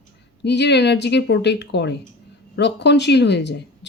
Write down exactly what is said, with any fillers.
নিজের এনার্জিকে প্রোটেক্ট করে, রক্ষণশীল হয়ে যায়।